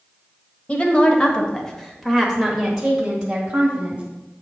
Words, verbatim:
Even Lord Uppercliff, perhaps not yet taken into their confidence.